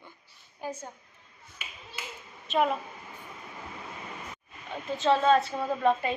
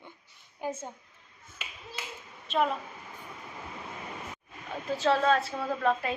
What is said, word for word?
এসো চলো, তো চলো আজকের মতো ব্লগটা